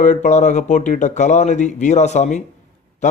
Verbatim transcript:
வேட்பாளராக போட்டியிட்ட கலாநிதி வீராசாமி